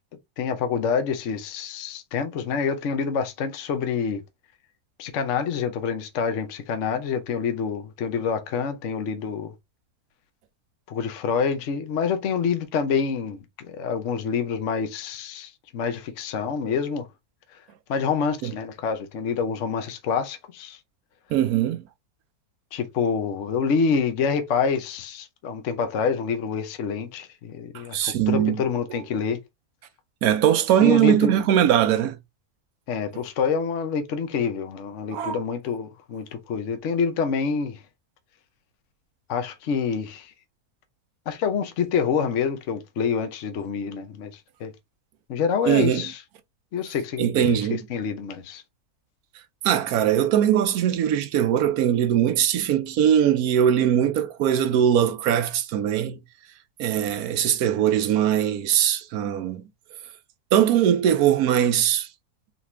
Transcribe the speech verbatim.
tem a faculdade esses tempos, né? Eu tenho lido bastante sobre psicanálise, eu estou fazendo estágio em psicanálise, eu tenho lido, tenho lido Lacan, tenho lido um pouco de Freud, mas eu tenho lido também eh, alguns livros mais, mais de ficção mesmo, mais de romance, né, no caso. Eu tenho lido alguns romances clássicos, Uhum. tipo, eu li Guerra e Paz há um tempo atrás, um livro excelente, e acho que todo, todo Sim. mundo tem que ler. É, Tolstói Tenho é a leitura lido, recomendada, né? é, Tolstói é uma leitura incrível, é uma leitura muito, muito coisa. Eu tenho lido também, acho que, acho que alguns de terror mesmo, que eu leio antes de dormir, né, mas é, no geral é Uhum. isso. Eu sei que você- vocês Entendi. têm lido, mas... Ah, cara, eu também gosto de uns livros de terror. Eu tenho lido muito Stephen King, eu li muita coisa do Lovecraft também. É, esses terrores mais. ahn, tanto um terror mais